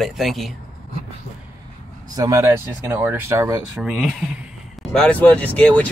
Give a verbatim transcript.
Th thank you. So my dad's just gonna order Starbucks for me. Might as well just get what you